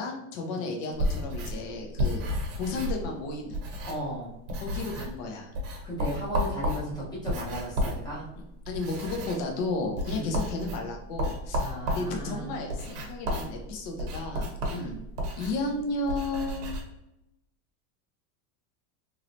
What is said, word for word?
저번에 얘기한 것처럼 이제 그 고삼들만 모인 어 거기로 간 거야. 근데 학원 다니면서 더 삐쩍 말라졌어 내가? 아니 뭐 그것보다도 그냥 계속 걔는 말랐고 아. 근데 정말 생각이 나는 에피소드가 음. 이 학년